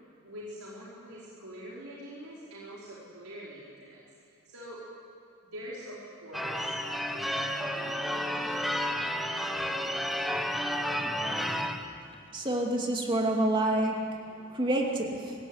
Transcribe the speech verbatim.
with someone who is clearly a genius and also clearly intense. So there's, of course, So this is sort of a like creative